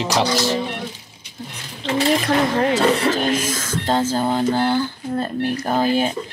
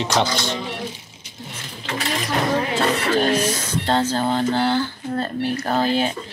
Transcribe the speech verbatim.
cups. Does, doesn't wanna let me go yet.